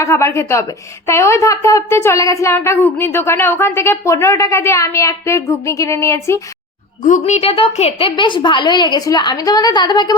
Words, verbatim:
খাবার খেতে হবে। তাই ওই ভাবতে ভাবতে চলে গেছিলাম একটা ঘুগনির দোকানে, ওখান থেকে পনেরো টাকা দিয়ে আমি এক প্লেট ঘুগনি কিনে নিয়েছি। ঘুগনিটা তো খেতে বেশ ভালোই লেগেছিল। আমি তোমাদের দাদাভাইকে